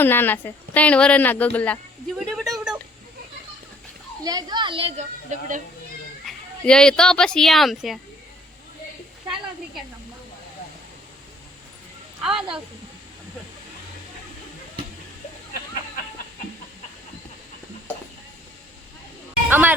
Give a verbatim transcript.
નાના છે ત્રણ વર્ષના ગગલા લેજો લેજો જોઈએ તો પછી આમ છે ચાલો ક્રિકેટ રમવા આવા જાવ અમાર